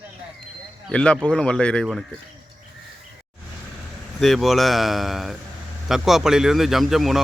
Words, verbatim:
எல்லா புகழும் வல்ல இறைவனுக்கு. அதே போல் தக்குவாப்பள்ளியிலிருந்து ஜம்ஜம் உணவு